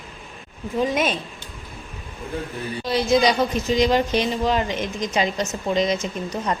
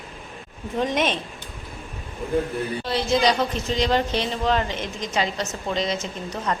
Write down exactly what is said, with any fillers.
ঝোল নেই। ওই যে দেখো খিচুড়ি এবার খেয়ে নেবো। আর এদিকে চারিপাশে পড়ে গেছে কিন্তু হাত